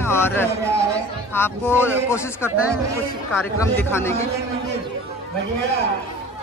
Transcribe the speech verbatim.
और आपको कोशिश करते हैं कुछ कार्यक्रम दिखाने की।